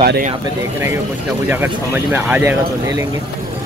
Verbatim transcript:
सारे यहाँ पे देख रहे हैं कि कुछ ना कुछ अगर समझ में आ जाएगा तो ले लेंगे।